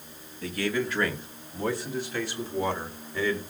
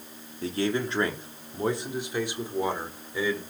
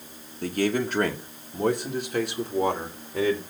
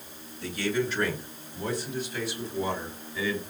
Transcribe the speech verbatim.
They gave him drink, moistened his face with water, and